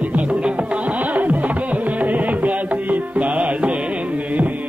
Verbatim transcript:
भगवान गवे गाजी ताले ने